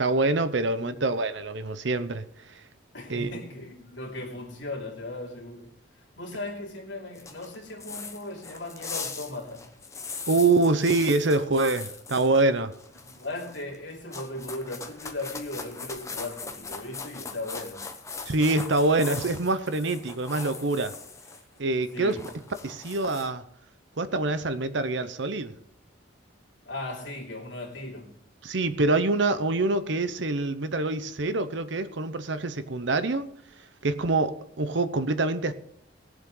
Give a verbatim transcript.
está bueno, pero el momento, bueno, lo mismo siempre. Eh, Que- Lo que funciona, se va seguro. Vos sabés que siempre me... No sé si es un juego que se llama Nier Automata. uh, sí, ese lo jugué, está bueno. Jugaste ese por seguro. Siempre el amigo lo quiero jugar porque lo viste y está bueno. Sí, está bueno, es, es más frenético, es más locura. Eh, creo que es, Sí. es parecido a... ¿Jugaste alguna vez al Metal Gear Solid? Ah, sí, que uno de tiro. Sí, pero hay una, hay uno que es el Metal Gear Zero, creo que es, con un personaje secundario, que es como un juego completamente